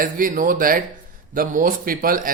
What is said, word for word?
As we know that the most people